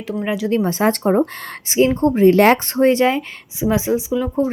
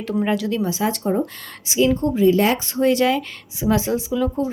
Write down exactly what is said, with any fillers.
তোমরা যদি ম্যাসাজ করো স্কিন খুব রিল্যাক্স হয়ে যায়, মাসেলসগুলো খুব